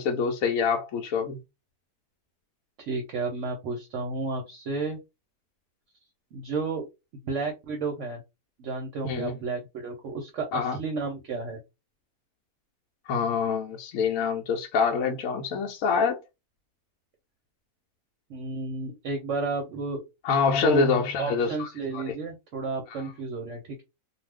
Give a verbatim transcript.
से दो सही है, आप पूछो अभी। ठीक है, अब मैं पूछता हूँ आपसे। जो ब्लैक विडो है, जानते होंगे आप हम्म। ब्लैक विडो को, उसका हाँ असली नाम क्या है? हाँ, असली नाम तो स्कारलेट जॉनसन है शायद। हम्म, एक बार आप हाँ, वो ऑप्शन दे दो, ऑप्शन दे दो, ऑप्शंस सॉरी ले सॉरी। लीजिए, थोड़ा आप कंफ्यूज हो रहे हैं, ठीक